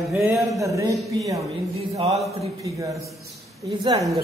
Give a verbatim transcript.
Where the rapium in these all three figures is the angle.